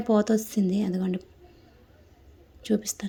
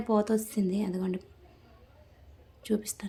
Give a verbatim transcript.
పోత వస్తుంది, అదిగోండి చూపిస్తాను.